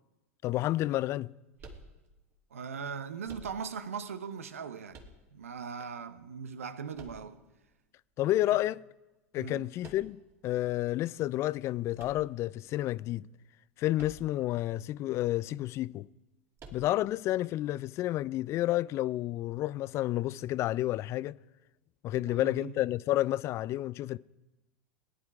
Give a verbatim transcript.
طب وحمد المرغني؟ آه، الناس بتوع مسرح مصر دول مش قوي يعني، ما مش بعتمدهم قوي. طب ايه رأيك؟ كان في فيلم آه لسه دلوقتي كان بيتعرض في السينما جديد، فيلم اسمه آه سيكو آه سيكو سيكو، بيتعرض لسه يعني في ال- في السينما جديد. ايه رأيك لو نروح مثلا نبص كده عليه ولا حاجة؟ واخد لي بالك انت، نتفرج مثلا عليه ونشوف.